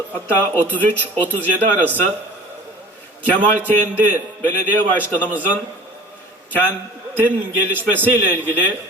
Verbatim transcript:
hatta otuz üç otuz yedi arası Kemalkendi Belediye Başkanımızın kentin gelişmesiyle ilgili